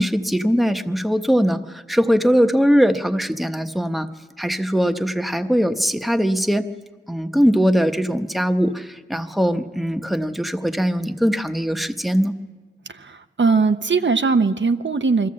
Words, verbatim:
是集中在什么时候做呢？是会周六周日挑个时间来做吗？还是说就是还会有其他的一些，嗯，更多的这种家务，然后，嗯，可能就是会占用你更长的一个时间呢？嗯，基本上每天固定的